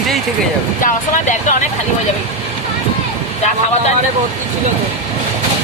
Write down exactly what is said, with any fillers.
এটাই থেকে যাবে, যাওয়ার সময় ব্যাগটা অনেক খালি হয়ে যাবে, যা খাবার দাবার ভর্তি ছিল তো।